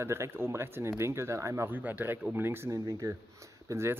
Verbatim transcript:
Direkt oben rechts in den Winkel, dann einmal rüber, direkt oben links in den Winkel. Bin sehr